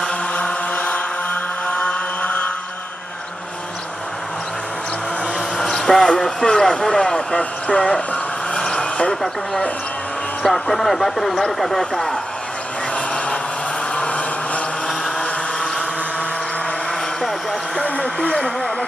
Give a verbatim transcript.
さあ、吉はフロー、そして堀田君へ、さあ、このバトルになるかどうか。さあ、若干吉の方は